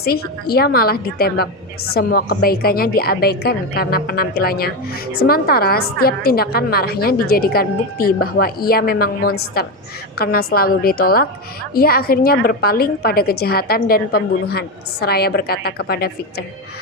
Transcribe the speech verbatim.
sih, ia malah ditembak. Semua kebaikannya diabaikan karena penampilannya. Sementara setiap tindakan marahnya dijadikan bukti bahwa ia memang monster. Karena selalu ditolak, ia akhirnya berpaling pada kejahatan dan pembunuhan, seraya berkata kepada Victor,